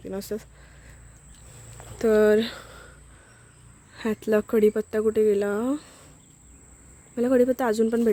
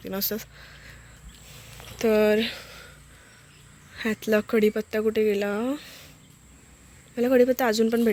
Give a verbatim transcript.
तीन वाजताच. तर ह्यातला कढीपत्ता कुठे गेला? मला कढीपत्ता अजून पण भेट